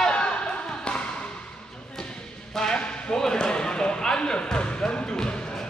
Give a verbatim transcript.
来，我们走 under first， then do it。